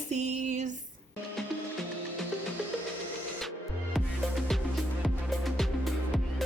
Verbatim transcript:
Pisces.